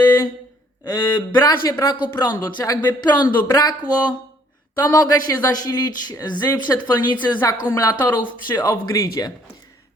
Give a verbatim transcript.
w razie braku prądu, czy jakby prądu brakło, to mogę się zasilić z przetwornicy, z akumulatorów przy off-gridzie.